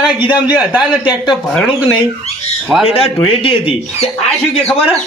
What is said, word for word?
ગીધામ જે હતા ને ટ્રેક્ટર ભરણું કે નહીં એ તાર ધોયેટી હતી આ શું કે ખબર હે